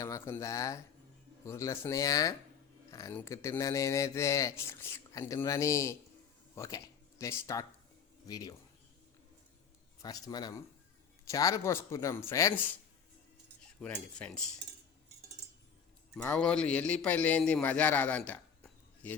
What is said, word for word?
మాకుందా ఊర్లు వస్తున్నాయా అనుకుంటున్నా నేనైతే అంటున్నాని. Okay, let's start video. First మనం చారు పోసుకుంటాం ఫ్రెండ్స్. చూడండి ఫ్రెండ్స్, మా వాళ్ళు ఎల్లిపాయలు లేనిది మజా రాదంట.